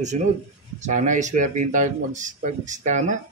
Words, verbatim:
Susunod, sana iswertihin tayo mag-tama.